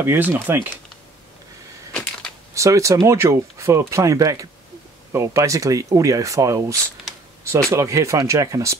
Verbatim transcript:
I'm using, I think. So it's a module for playing back, well, basically audio files. So it's got like a headphone jack and a